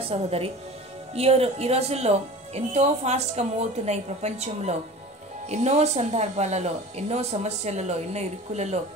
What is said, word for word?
సహోదరి, ఈ ఈ రోజుల్లో ఎంతో ఫాస్ట్గా మూవ్ అవుతున్న ఈ ప్రపంచంలో ఎన్నో సందర్భాలలో, ఎన్నో సమస్యలలో, ఎన్నో ఇరుకులలో